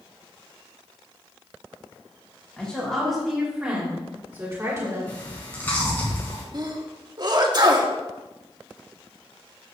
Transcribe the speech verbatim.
I shall always be your friend, so try to live.